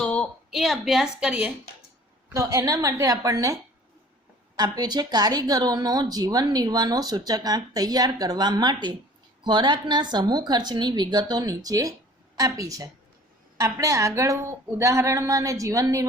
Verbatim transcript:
તો એ અભ્યાસ કરીએ તો એના માટે આપણને આપ્યું છે કારીગરોનો જીવન નિર્વાહનો સૂચકાંક તૈયાર કરવા માટે ખોરાકના સમૂહ ખર્ચની વિગતો નીચે આપી છે. આપણે આગળ ઉદાહરણમાં ને જીવન નિર્વાહ